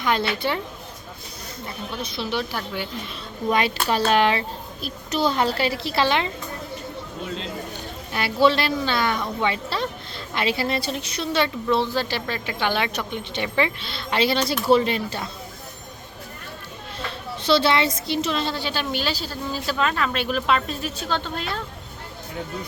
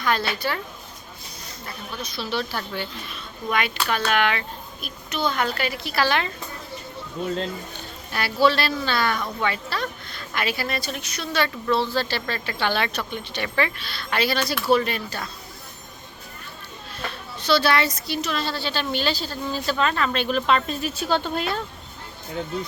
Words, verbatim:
Highlighter দেখেন কত সুন্দর থাকবে, হোয়াইট কালার, একটু হালকা, এটা কি কালার? গোল্ডেন গোল্ডেন হোয়াইট না? আর এখানে আছে অনেক সুন্দর একটা ব্রোঞ্জার টাইপের একটা কালার, চকলেট টাইপের, আর এখানে আছে গোল্ডেনটা। সো যার স্কিন টোনের সাথে যেটা মিলে সেটা নিতে পারেন। আমরা এগুলো পার পিস দিচ্ছি কত ভাইয়া?